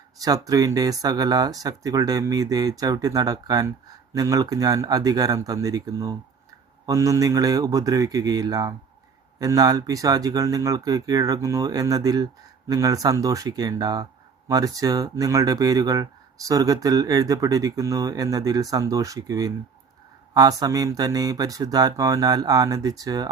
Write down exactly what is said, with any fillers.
ശത്രുവിൻ്റെ സകല ശക്തികളുടെ മീതെ ചവിട്ടി നടക്കാൻ നിങ്ങൾക്ക് ഞാൻ അധികാരം തന്നിരിക്കുന്നു. ഒന്നും നിങ്ങളെ ഉപദ്രവിക്കുകയില്ല. എന്നാൽ പിശാചുകൾ നിങ്ങൾക്ക് കീഴടങ്ങുന്നു എന്നതിൽ നിങ്ങൾ സന്തോഷിക്കേണ്ട. മറിച്ച് നിങ്ങളുടെ പേരുകൾ സ്വർഗത്തിൽ എഴുതപ്പെട്ടിരിക്കുന്നു എന്നതിൽ സന്തോഷിക്കുവിൻ. ആ സമയം തന്നെ പരിശുദ്ധാത്മാവിനാൽ ആനന്ദിച്ച്